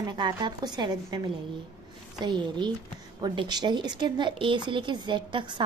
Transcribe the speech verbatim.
मैं कहा था आपको सेवेंथ में मिलेगी। तो ये रही वो डिक्शनरी, इसके अंदर ए से लेके जेड तक